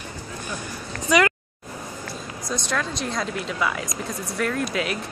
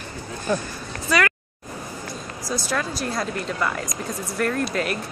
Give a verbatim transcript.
So strategy had to be devised because it's very big.